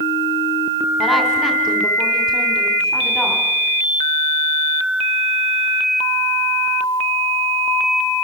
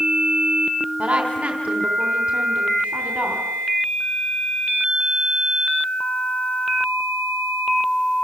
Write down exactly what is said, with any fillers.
But I snapped him before he turned and trotted off.